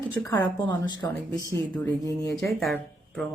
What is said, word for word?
কিছু খারাপও মানুষকে অনেক বেশি দূরে এগিয়ে নিয়ে যায়। তার